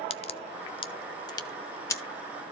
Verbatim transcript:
(no speech)